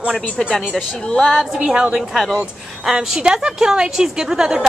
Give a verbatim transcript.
want to be put down either. She loves to be held and cuddled. Um, she does have kennel mates. She's good with other dogs.